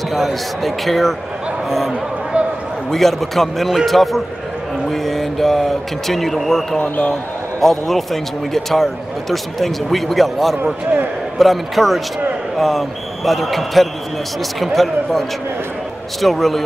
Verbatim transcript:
Guys, they care. Um, we got to become mentally tougher, and we and uh, continue to work on uh, all the little things when we get tired. But there's some things that we we got a lot of work to do. But I'm encouraged um, by their competitiveness. It's a competitive bunch. Still really.